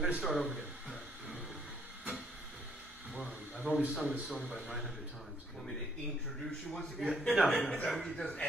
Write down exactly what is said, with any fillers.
Let's start over again. Well, I've only sung this song about nine hundred times. Want me to introduce you once again? No, no. So he does